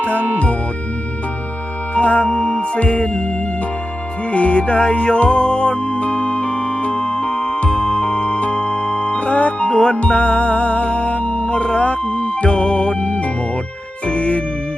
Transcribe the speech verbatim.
ทั้งหมดทั้งสิ้นที่ได้ยนรักนวลนางรักจนหมดสิ้น